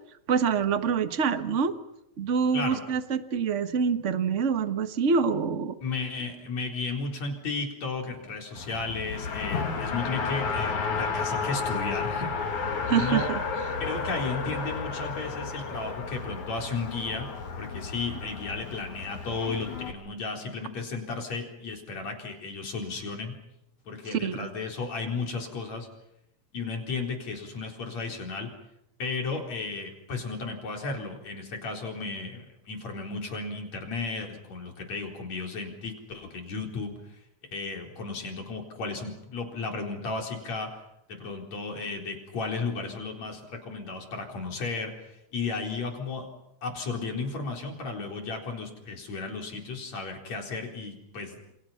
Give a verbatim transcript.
pues saberlo aprovechar, ¿no? ¿Tú Claro. buscaste actividades en internet o algo así o...? Me, me guié mucho en TikTok, en redes sociales. Eh, es muy tiene que eh, casi que estudiar. No, creo que ahí entiende muchas veces el trabajo que de pronto hace un guía, porque sí, el guía le planea todo y lo tiene uno ya simplemente es sentarse y esperar a que ellos solucionen, porque detrás Sí, de eso hay muchas cosas y uno entiende que eso es un esfuerzo adicional, pero eh, pues uno también puede hacerlo. En este caso me informé mucho en internet, con lo que te digo, con videos en TikTok, en YouTube, eh, conociendo como cuál es lo- la pregunta básica de pronto eh, de cuáles lugares son los más recomendados para conocer y de ahí iba como absorbiendo información para luego ya cuando est- estuviera en los sitios saber qué hacer y pues